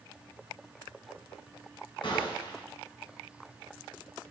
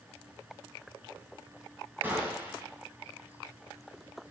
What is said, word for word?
(no speech)